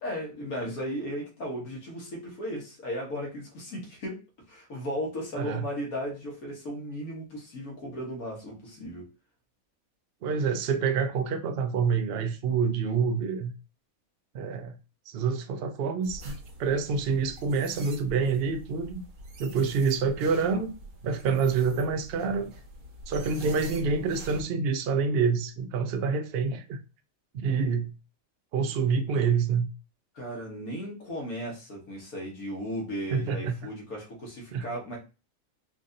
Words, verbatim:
É, mas aí, aí que tá, o objetivo sempre foi esse. Aí agora que eles conseguiram, volta essa É. normalidade de oferecer o mínimo possível, cobrando o máximo possível. Pois é, se você pegar qualquer plataforma aí, iFood, Uber, essas outras plataformas prestam um serviço, começa muito bem ali e tudo, depois o serviço vai piorando, vai ficando às vezes até mais caro, só que não tem mais ninguém prestando serviço além deles. Então você está refém de consumir com eles, né? Cara, nem começa com isso aí de Uber, de iFood, que eu acho que eu consigo ficar mas